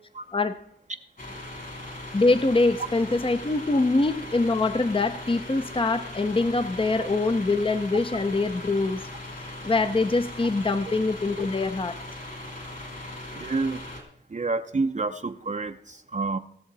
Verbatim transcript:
our day to day expenses. I think to meet in order that people start ending up their own will and wish and their dreams, where they just keep dumping it into their hearts. Yeah, yeah, I think you are so correct. Uh,